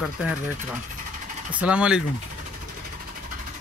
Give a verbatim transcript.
करते हैं रेट का। अस्सलाम वालेकुम।